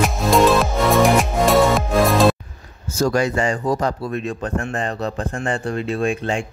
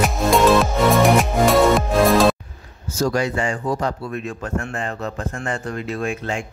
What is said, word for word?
So guys I hope आपको video पसंद आया होगा। पसंद आया तो वीडियो को एक लाइक